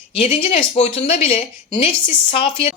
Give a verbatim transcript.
Yedinci nefs boyutunda bile nefs-i safiyet